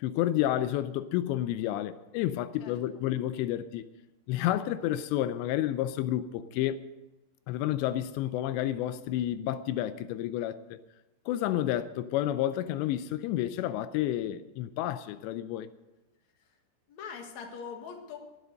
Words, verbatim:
più cordiali, soprattutto più conviviale. E infatti poi vo certo. volevo chiederti, le altre persone, magari del vostro gruppo, che avevano già visto un po' magari i vostri "battibecchi" tra virgolette, cosa hanno detto poi una volta che hanno visto che invece eravate in pace tra di voi? Ma è stato molto